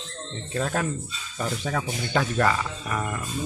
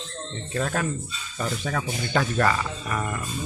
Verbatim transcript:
Kira kan seharusnya kan pemerintah juga uh,